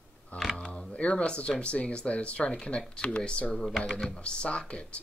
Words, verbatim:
Um, the error message I'm seeing is that it's trying to connect to a server by the name of Socket